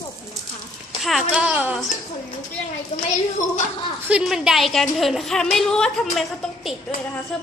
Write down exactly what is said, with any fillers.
จบนะคะค่ะก็ขนลุกยังไงก็ไม่รู้อะค่ะขึ้นบันไดกันเถอะนะคะไม่รู้ว่าทำไมเขาต้องติดด้วยนะคะ